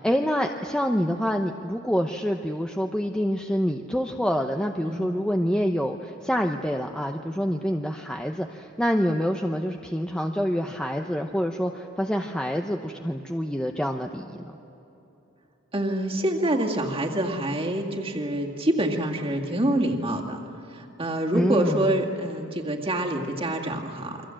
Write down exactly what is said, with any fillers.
诶，那像你的话，你如果是比如说不一定是你做错了的，那比如说如果你也有下一辈了啊，就比如说你对你的孩子，那你有没有什么就是平常教育孩子，或者说发现孩子不是很注意的这样的礼仪呢？呃，现在的小孩子还就是基本上是挺有礼貌的。呃，如果说，嗯。呃，这个家里的家长哈